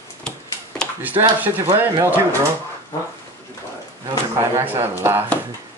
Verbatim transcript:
Just du even zitten voor je? Meld hier, bro. Meld de climax uit, la.